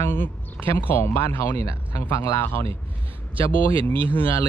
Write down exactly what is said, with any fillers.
ทางแคมป์ของบ้านเฮานี่นะทางฝั่งลาวเฮานี่จะโบเห็นมีเรือเลย